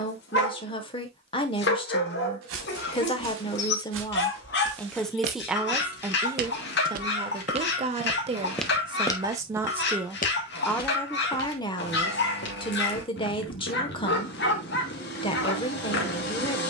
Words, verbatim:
Oh, Master Humphrey, I never steal more, because I have no reason why. And because Missy Alice and Eve tell me how the good God up there, so must not steal. All that I require now is to know the day that you will come, that everything that you have